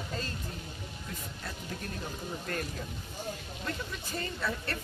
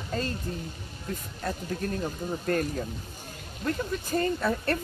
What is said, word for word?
A D at the beginning of the rebellion. We can pretend uh, every